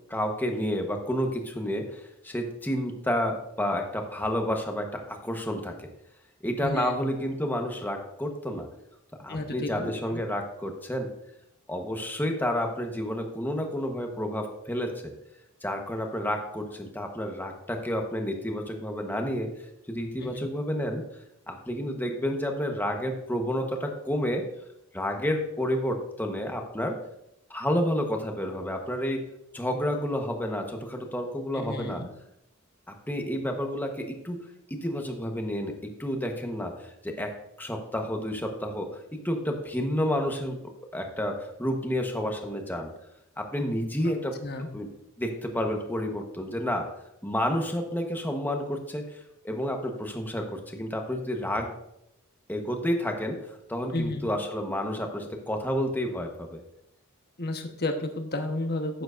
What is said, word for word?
কাউকে নিয়ে বা কোনো কিছু নিয়ে সে চিন্তা বা একটা ভালোবাসা বা একটা আকর্ষণ থাকে। এটা না হ্যাঁ, হলে কিন্তু মানুষ রাগ করত না। তো না এটা আপনি ঠিক যাদের বলেছেন। সঙ্গে রাগ করছেন, অবশ্যই তারা আপনার জীবনে কোনো না কোনোভাবে প্রভাব ফেলেছে। যার কারণে আপনি রাগ করছেন। তা আপনার রাগটাকেও আপনি নেতিবাচকভাবে না নিয়ে যদি হু, হু। ইতিবাচকভাবে নেন, আপনি কিন্তু দেখবেন যে আপনার রাগের প্রবণতাটা কমে রাগের পরিবর্তনে আপনার ভালো, ভালো কথা বের হবে। আপনার এই ঝগড়াগুলো হবে না, ছোটখাটো তর্কগুলো হবে না। হ্যাঁ, আপনি এই ব্যাপারগুলাকে একটু ইতিবাচকভাবে নিন। একটু দেখেন না যে এক সপ্তাহ, দুই সপ্তাহ একটু একটা ভিন্ন মানুষের একটা রূপ নিয়ে সবার সামনে যান। আপনি নিজেই একটা আচ্ছা। উম দেখতে পারবেন পরিবর্তন যে না, মানুষ আপনাকে সম্মান করছে এবং আপনার প্রশংসা করছে। কিন্তু আপনি যদি রাগ এগোতেই থাকেন, তখন হু, হু। কিন্তু আসলে মানুষ আপনার সাথে কথা বলতেই ভয় পাবে। না সত্যি আপনি খুব দারুণভাবে